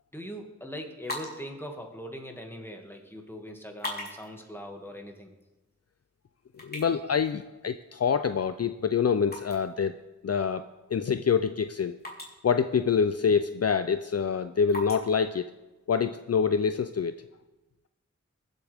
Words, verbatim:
Do you like ever think of uploading it anywhere, like YouTube, Instagram, SoundCloud, or anything? Well, i i thought about it, but you know means uh, that the insecurity kicks in. What if people will say it's bad, it's uh, they will not like it? What if nobody listens to it?